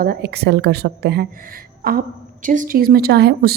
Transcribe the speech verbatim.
ज़्यादा एक्सेल कर सकते हैं। आप जिस चीज़ में चाहें उस